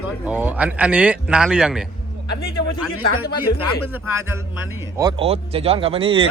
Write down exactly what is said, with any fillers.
อ๋ออันอันนี้นานหรือยังเนี่ยอันนี้จะไม่ใช่ยี่สิบสามจะมาถึงนี่พฤษภาจะมานี่โอ๊ตโอ๊ตจะย้อนกลับมานี่อีก